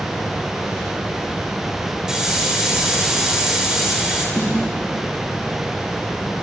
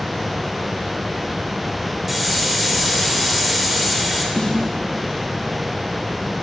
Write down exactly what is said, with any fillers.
(no speech)